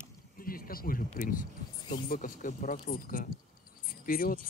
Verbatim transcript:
Здесь такой же принцип. Стопбековская прокрутка вперед.